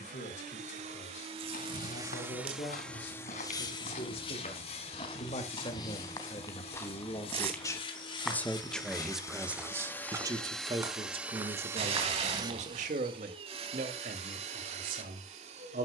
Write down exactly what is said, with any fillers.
He might be sending in a luggage and so betray his presence. His duty faithful to Queen Isabella and was assuredly not enemy of her son.